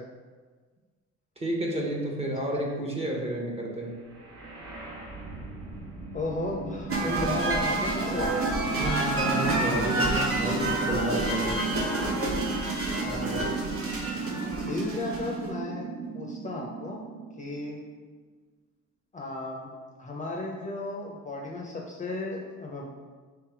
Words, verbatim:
ठीक है चलिए, तो फिर और एक पूछिए फिर एंड करते हैं। ओहो, कोई बड़ा बड़ा आपने पूछ रहे हैं। हम्म, बहुत बहुत बहुत बहुत बड़ा सवाल है। ठीक है, फिर मैं पूछता हूँ आपको कि अम, हमारे जो बॉडी में सबसे